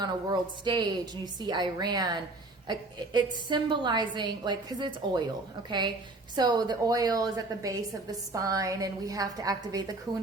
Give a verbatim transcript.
on a world stage and you see Iran, it's symbolizing, like, because it's oil, okay? So the oil is at the base of the spine, and we have to activate the Kundalini